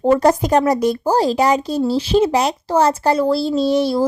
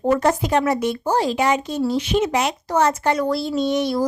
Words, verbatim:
ওর কাছ থেকে আমরা দেখব। এটা আর কি নিশির ব্যাগ, তো আজকাল ওই নিয়ে ইউজ